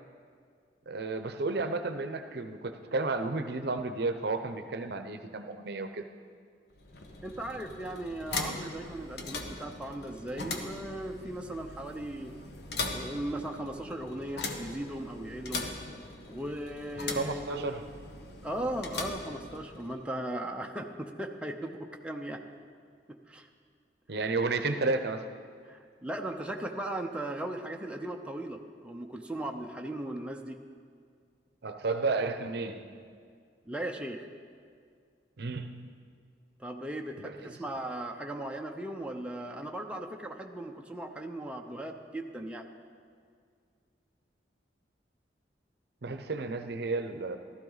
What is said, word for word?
أه بس قول لي عامة، بما إنك كنت بتتكلم عن الألبوم الجديد لعمرو دياب، فهو كان بيتكلم عن إيه؟ في كام أغنية وكده؟ انت عارف يعني عمرو دايما الالبومات بتاعته عامله ازاي، في مثلا حوالي مثلا خمستاشر اغنيه، يزيدهم او يقلوا. و خمستاشر؟ اه اه خمستاشر. ما انت هيبقوا كام يعني؟ يعني أغنيتين ثلاثة مثلا؟ لا ده انت شكلك بقى انت غاوي الحاجات القديمه الطويله، ام كلثوم وعبد الحليم والناس دي. هتصدق عرفت منين؟ لا يا شيخ. امم طب ايه بتحب تسمع حاجه معينه فيهم؟ ولا انا برضو على فكره بحب ام كلثوم وعبد الحليم وعبد الوهاب جدا يعني. بحس إن الناس دي هي